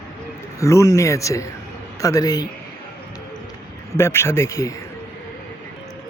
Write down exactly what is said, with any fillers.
Loan নিয়েছে তাদের এই ব্যবসা দেখে।